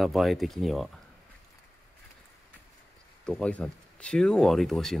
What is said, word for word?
映え的には。ちょっとおかげさん中央歩いてほしいな。